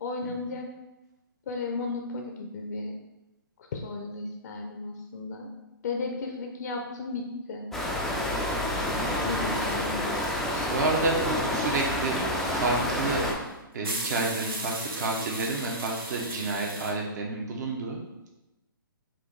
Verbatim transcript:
oynanacak böyle Monopoly gibi bir kutu oyunu isterdim aslında. Dedektiflik yaptım, bitti. Bu arada sürekli farklı e, hikayelerin, farklı katillerin ve farklı cinayet aletlerinin bulunduğu